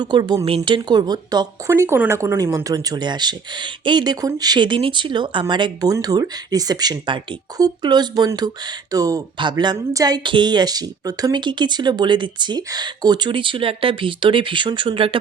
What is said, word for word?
করব মেনটেন করব তখনই কোনো না কোনো নিমন্ত্রণ চলে আসে। এই দেখুন সেদিনই ছিল আমার এক বন্ধুর রিসেপশন পার্টি, খুব ক্লোজ বন্ধু। তো ভাবলাম যাই খেয়েই আসি। প্রথমে কি কি ছিল বলে দিচ্ছি। কচুরি ছিল একটা, ভিতরে ভীষণ সুন্দর একটা